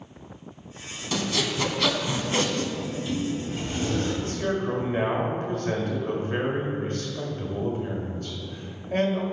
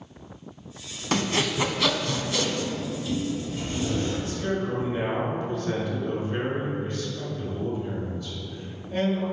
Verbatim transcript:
The scarecrow now presented a very respectable appearance, and